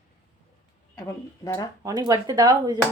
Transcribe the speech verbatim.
এখন দাঁড়া, অনেক বাড়িতে দেওয়া ওই জন্য